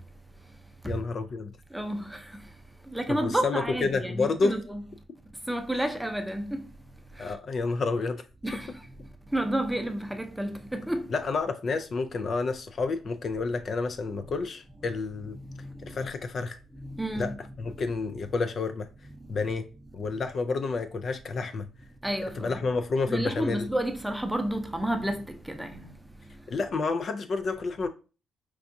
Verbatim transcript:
يا نهار ابيض. اه لكن طب اطبخها والسمك عادي وكده يعني، ممكن برضه؟ اطبخ بس ما كلهاش ابدا. آه يا نهار ابيض. الموضوع بيقلب بحاجات تالتة. لا انا اعرف ناس ممكن، اه ناس صحابي ممكن يقول لك انا مثلا ما اكلش ال- الفرخه كفرخه، امم لا ممكن ياكلها شاورما بانيه، واللحمه برضه ما ياكلهاش كلحمه، ايوه تبقى فاهم. لحمه مفرومه في اللحمه البشاميل. المسلوقه دي بصراحه برضو طعمها بلاستيك كده يعني. لا ما هو ما حدش برضه ياكل لحمه